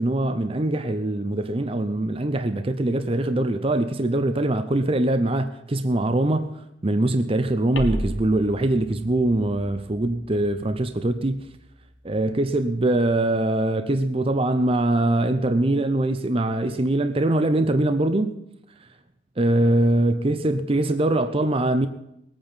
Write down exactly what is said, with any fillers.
ان هو من انجح المدافعين او من انجح الباكات اللي جت في تاريخ الدوري الايطالي. كسب الدوري الايطالي مع كل الفرق اللي لعب معاه، كسبه مع روما من الموسم التاريخي الروما اللي كسبوه، الوحيد اللي كسبوه في وجود فرانشيسكو توتي. كسب كسبه طبعا مع انتر ميلان مع اي سي ميلان، تقريبا هو لعب انتر ميلان برضو. كسب كسب دوري الابطال مع